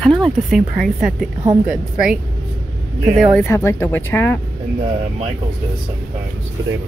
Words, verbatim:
kind of like the same price at the Home Goods, right? Because yeah. they always have like the witch hat. And uh, Michael's does sometimes, but they have a